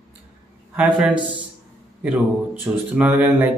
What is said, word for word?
hi friends, మీరు చూస్తున్నారు కానీ లైక్